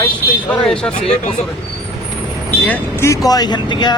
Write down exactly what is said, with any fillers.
বাইশ তেইশ বার এসে আছে এক বছরে কি কয় এখান থেকে